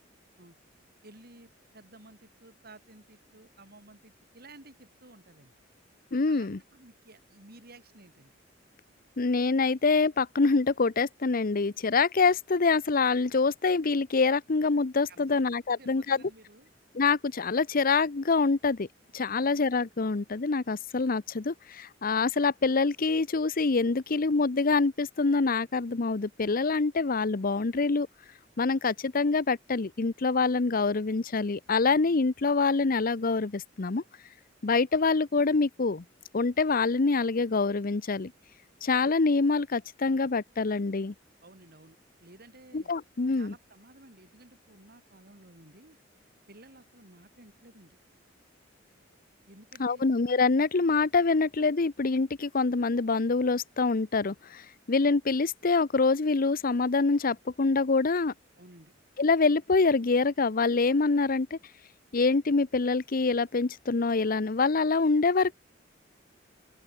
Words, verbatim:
హ్మ్. ఎళ్లి పెద్దమ్మని తిట్టు, తాతయ్యని తిట్టు, అమ్మమ్మని తిట్టు ఇలాంటివి చెప్తూ ఉంటారండి. అలా హ్మ్. ఉన్నప్పుడు మీకు మీ రియాక్షన్ ఏంటండి? నేనైతే పక్కనుంటే కొట్టేస్తానండి. చిరాకేస్తది అసల ఆళ్ళని చూస్తే వీళ్ళకి ఏ రకంగా ముద్దొస్తదో అర్థమైపోయింది నాకర్థం కాదు. వెళ్ళిపోతారండి మీరు? నాకు చాలా చిరాకుగా ఉంటది. చాలా చిరాకుగా ఉంటది. నాకస్సలు నచ్చదు. ఆహ్, అసలు ఆ పిల్లలకి చూసి ఎందుకీళ్ళకి ముద్దుగా అనిపిస్తుందో నాకర్థమవ్వదు. పిల్లలంటే వాళ్ళ బౌండరీలు మనం ఖచ్చితంగా పెట్టాలి. ఇంట్లో వాళ్ళని గౌరవించాలి. అలానే ఇంట్లో వాళ్ళని ఎలా గౌరవిస్తున్నామో, బయట వాళ్ళు కూడా మీకు ఉంటే వాళ్ళని అలాగే గౌరవించాలి. చాలా నియమాలు ఖచ్చితంగా పెట్టాలండి. అవునండి. అవును. లేదంటే ఇంకా హ్మ్. చాలా ప్రమాదమండి. ఎందుకంటే ఇప్పుడున్న కాలంలోనండి పిల్లలసలు మాట ఇంటలేదండి. ఎందుకంటే అవును. మీరన్నట్లు మాట వినట్లేదు. ఇప్పుడు ఇంటికి కొంతమంది బంధువులొస్తా ఉంటారు. వీళ్ళని పిలిస్తే ఒకరోజు వీళ్ళు సమాధానం చెప్పకుండా కూడా అవునండి. ఇలా వెళ్ళిపోయారు గీరగా. వాళ్ళేమన్నారంటే, "ఏంటి మీ పిల్లలకి ఇలా పెంచుతున్నావు?" ఇలా అని. వాళ్ళలా ఉండేవారు